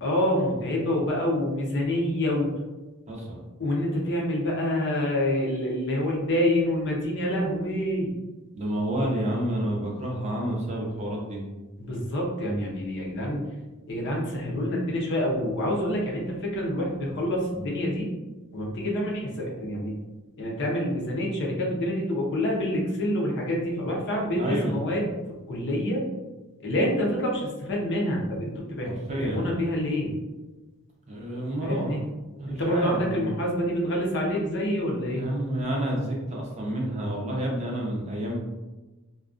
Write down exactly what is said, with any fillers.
اه متعبة وبقى وميزانية و... حصل. وان انت تعمل بقى ال- اللي هو الداين والمدين، يا لهوي. ده موال يا عم، انا بكرهها يا عم بسبب الحوارات دي. بالظبط يعني يعني يا جدعان، يا جدعان سهلوا لنا الدنيا شويه. او وعاوز اقول لك يعني انت الفكره ان الواحد بيخلص الدنيا دي، وما بتيجي تعمل حساب يعني، يعني تعمل ميزانيه شركات والدنيا دي تبقى كلها بالاكسل وبالحاجات دي، فالواحد فعلا بيدرس ايوه مواد في الكليه اللي هي انت بتطلع مش هتستفاد منها. طب انتوا بتبع- حرفيا. بتتعبونا بيها ليه؟ مرار. فاهمني؟ انت مش برضو عارف. عندك المحاسبه دي بتغلس عليك زيي ولا يا ايه؟ عم انا زهقت اصلا منها والله يا ابني، انا من ايام